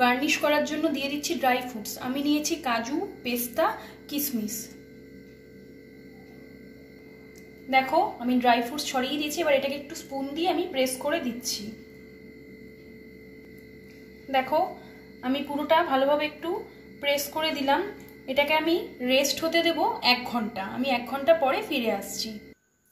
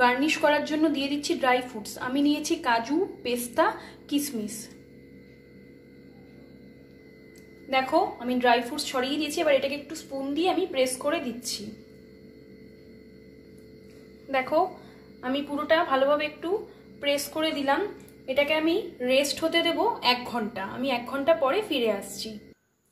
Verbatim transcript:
Garnish করার জন্য দিয়ে দিচ্ছি ড্রাই ফ্রুটস। আমি নিয়েছি কাজু, পেস্তা, কিশমিশ। দেখো আমি ড্রাই ফ্রুটস ছড়িয়ে দিয়েছি, এবার এটাকে একটু স্পুন দিয়ে আমি প্রেস করে দিচ্ছি। দেখো আমি পুরোটা ভালোভাবে একটু প্রেস করে দিলাম। এটাকে আমি রেস্ট হতে দেব এক ঘন্টা। আমি এক ঘন্টা পরে ফিরে আসছি।